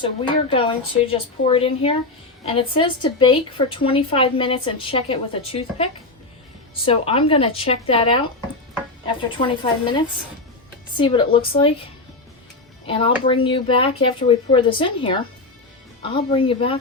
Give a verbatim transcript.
So we are going to just pour it in here. And it says to bake for twenty-five minutes and check it with a toothpick. So I'm going to check that out after twenty-five minutes, see what it looks like. And I'll bring you back after we pour this in here. I'll bring you back